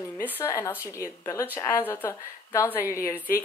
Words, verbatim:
niet missen. En als jullie het belletje aanzetten, dan zijn jullie er zeker